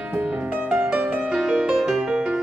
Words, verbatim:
(no speech)